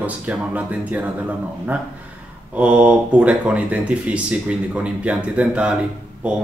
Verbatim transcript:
si chiamano la dentiera della nonna, oppure con i denti fissi, quindi con impianti dentali